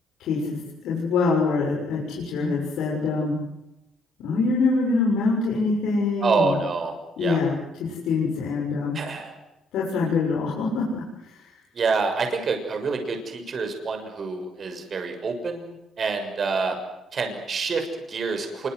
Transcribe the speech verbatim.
cases as well where a a teacher has said, um, "Oh, you're never gonna amount to anything," Oh, and no. Yeah. yeah, to students, and, um, that's not good at all. Yeah, I think a a really good teacher is one who is very open and, uh, can shift gears quick